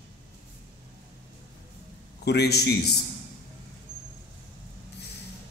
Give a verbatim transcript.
Qurayshis.